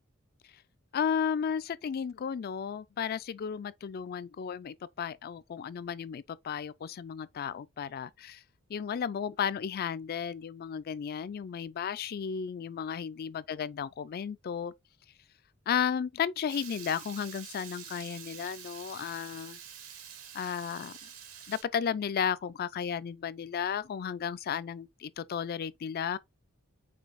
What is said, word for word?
Um, sa tingin ko 'no, para siguro matulungan ko or maipapa o kung ano man yung maipapayo ko sa mga tao para yung alam mo kung paano i-handle yung mga ganyan, yung may bashing, yung mga hindi magagandang komento. Um, tantyahin nila kung hanggang saan ang kaya nila 'no, ah, ah, dapat alam nila kung kakayanin ba nila, kung hanggang saan ang ito-tolerate nila.